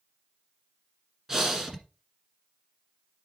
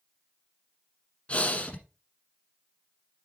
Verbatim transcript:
(no speech)